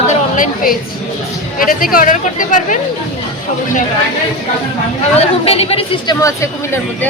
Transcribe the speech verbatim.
আমাদের online page, এটা থেকে অর্ডার করতে পারবেন। আমাদের হোম ডেলিভারি সিস্টেমও আছে কুমিল্লার মধ্যে।